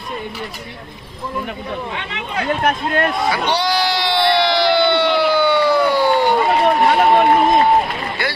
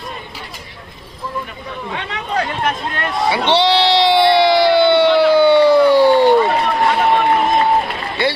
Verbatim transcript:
Ang goal!